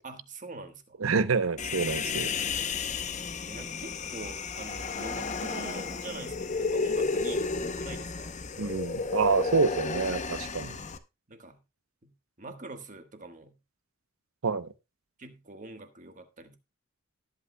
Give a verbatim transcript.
あ、そうなんですか。そうなんですよ。いや、結構、あの、ロックじゃないですか。なんか音楽に多くないですか？うん。ああ、そうですよね。確かに。なんか、マクロスとかもはい。結構音楽良かったり